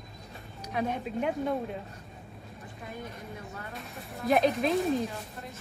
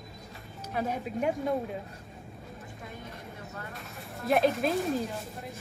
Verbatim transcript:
En dat heb ik net nodig. Ja, ik weet niet.